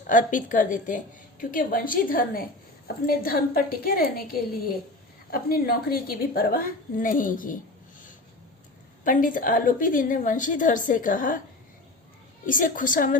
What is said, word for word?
अर्पित कर देते हैं, क्योंकि वंशीधर ने अपने धर्म पर टिके रहने के लिए अपनी नौकरी की भी परवाह नहीं की। पंडित आलोपी दीन ने वंशीधर से कहा, इसे खुशामद